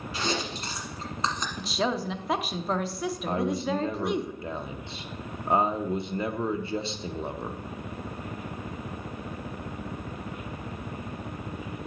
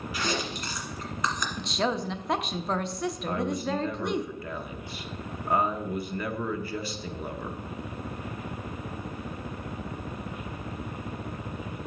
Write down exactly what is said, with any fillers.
It shows an affection for her sister I that is very pleasing. I was never for dalliance. I was never a jesting lover.